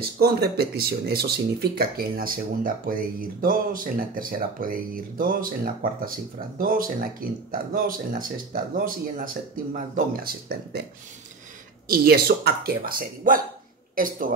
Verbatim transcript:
con repetición. Eso significa que en la segunda puede ir dos, en la tercera puede ir dos, en la cuarta cifra dos, en la quinta dos, en la sexta dos y en la séptima dos, mi asistente. ¿Y eso a qué va a ser igual? Esto va